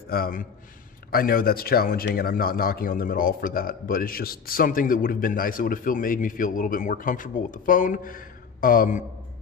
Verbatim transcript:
Um, I know that's challenging, and I'm not knocking on them at all for that, but it's just something that would have been nice. It would have feel, made me feel a little bit more comfortable with the phone. Um,